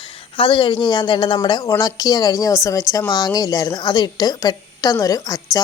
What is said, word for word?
അത് കഴിഞ്ഞ് ഞാൻ തന്നെ നമ്മുടെ ഉണക്കിയ കഴിഞ്ഞ ദിവസം വെച്ച മാങ്ങയില്ലായിരുന്നു അതിട്ട് പെട്ടെന്നൊരു അച്ചാർ